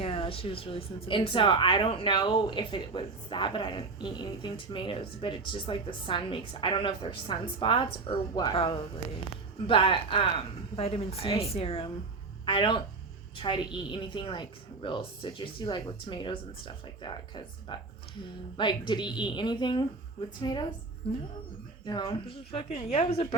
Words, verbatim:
Yeah, she was really sensitive. And so I don't know if it was that, but I didn't eat anything tomatoes. But it's just like the sun makes, I don't know if they're sunspots or what. Probably. But, um. Vitamin C I, serum. I don't try to eat anything like real citrusy, like with tomatoes and stuff like that. Cause, but, mm. like, did he eat anything with tomatoes? No. No. It was fucking, yeah, it was a